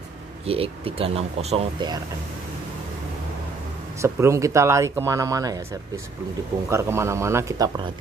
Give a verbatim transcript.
Y X tiga enam nol T R N. Sebelum kita lari kemana-mana ya servis, sebelum dibongkar kemana-mana kita perhatikan